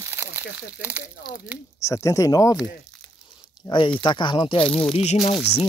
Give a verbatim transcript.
Acho que é setenta e nove, hein? setenta e nove? É. Olha aí, tá com as lanterninhas originalzinha.